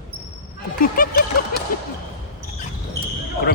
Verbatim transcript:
그럼